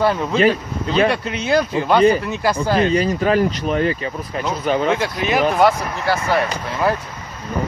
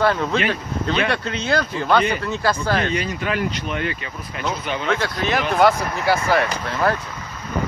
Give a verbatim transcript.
Сами, вы, я, как, я, вы как клиенты, окей, вас это не касается. Окей, я нейтральный человек, я просто хочу ну, разобраться. Вы как клиенты, вас это не касается, понимаете?